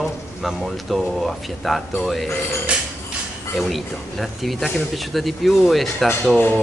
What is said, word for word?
ma molto affiatato e, e unito. L'attività che mi è piaciuta di più è stato